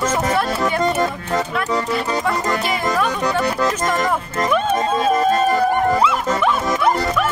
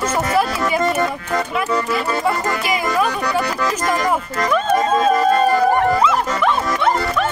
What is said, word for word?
что вряд ли бегаю, вряд ли похудею, ногу пропущу штанов.